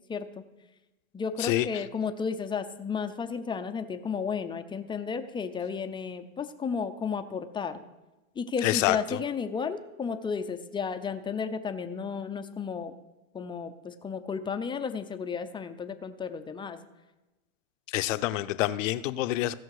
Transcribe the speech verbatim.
¿cierto? Yo creo Sí, que, como tú dices, o sea, es más fácil se van a sentir como, bueno, hay que entender que ella viene, pues, como, como a aportar. Y que si ya exacto. siguen igual, como tú dices, ya, ya entender que también no, no es como, como, pues, como culpa mía las inseguridades también, pues, de pronto de los demás. Exactamente. También tú podrías